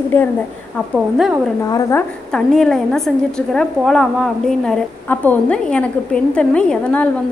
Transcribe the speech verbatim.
இருந்தேன். அப்போ வந்து அவர் நாரதா தண்ணீரில் என்ன செஞ்சிட்ருக்கிற போகலாமா அப்படின்னாரு. அப்போ வந்து எனக்கு பெண் தன்மை எதனால் வந்து